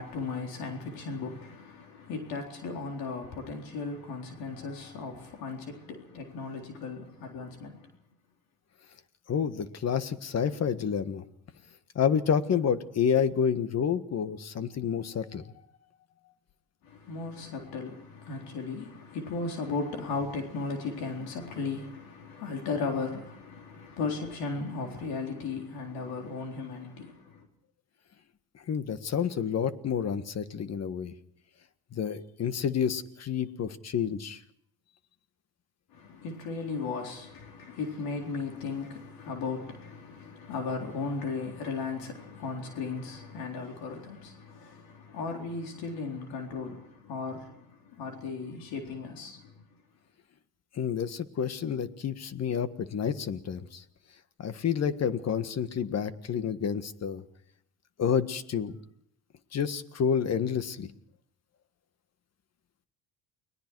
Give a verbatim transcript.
to my science fiction book. It touched on the potential consequences of unchecked technological advancement. Oh, the classic sci fi dilemma. Are we talking about A I going rogue or something more subtle? More subtle, actually. It was about how technology can subtly alter our perception of reality and our own humanity. Hmm, that sounds a lot more unsettling in a way. The insidious creep of change. It really was. It made me think about our own re- reliance on screens and algorithms. Are we still in control or are they shaping us? Hmm, that's a question that keeps me up at night sometimes. I feel like I'm constantly battling against the urge to just scroll endlessly.